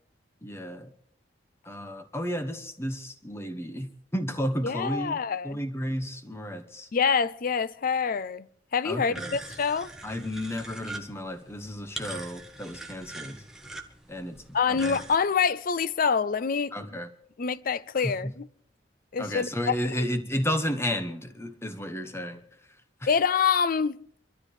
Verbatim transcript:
Yeah. Uh, oh yeah, this this lady, Chloe Chloe Yeah. Chloe Grace Moretz. Yes, yes, her. Have you heard of Okay, this show? I've never heard of this in my life. This is a show that was canceled, and it's Un about. unrightfully so. Let me Okay. make that clear. It Okay, should so it, it it doesn't end, is what you're saying. it um